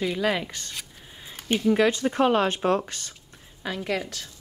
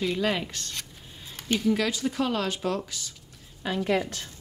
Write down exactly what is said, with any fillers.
do legs. You can go to the collage box and get